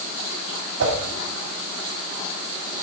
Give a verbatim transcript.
(no speech)